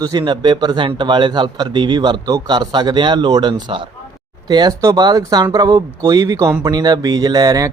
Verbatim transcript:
ਤੁਸੀਂ ਨੱਬੇ ਪ੍ਰਸੈਂਟ ਵਾਲੇ ਸਲਫਰ ਦੀ ਵੀ ਵਰਤੋਂ ਕਰ ਸਕਦੇ ਆ ਲੋੜ ਅਨੁਸਾਰ। ਤੇ ਇਸ ਤੋਂ ਬਾਅਦ ਕਿਸਾਨ ਭਰਾਵੋ ਕੋਈ ਵੀ ਕੰਪਨੀ ਦਾ ਬੀਜ ਲੈ ਰਹੇ ਆ